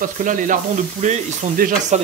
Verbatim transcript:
Parce que là, les lardons de poulet, ils sont déjà salés.